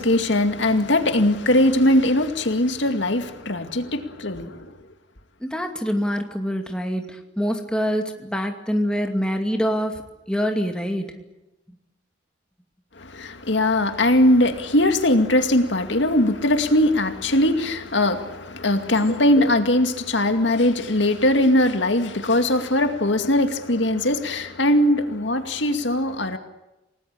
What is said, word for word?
education, and that encouragement, you know, changed her life tragically. That's remarkable, right? Most girls back then were married off early, right? Yeah, and here's the interesting part. You know, Muthulakshmi actually uh, uh, campaigned against child marriage later in her life because of her personal experiences and what she saw around.